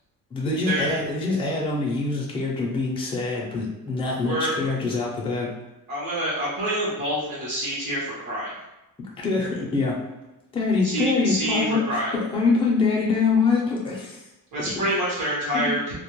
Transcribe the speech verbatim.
Did they just There add they just add on the user's character being sad, but not much we're characters after that. I'm gonna I'm putting them both in the C tier for crying. Yeah. Daddy, C Daddy, C why, for why, crying. why are you putting Daddy down? Why is That's pretty much their entire